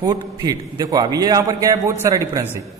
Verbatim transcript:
Foot feet. देखो अभी यहाँ पर क्या है, बहुत सारा डिफरेंस है।